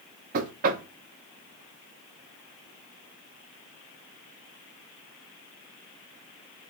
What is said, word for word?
(no speech)